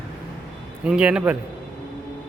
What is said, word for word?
இங்கே என்ன பாரு,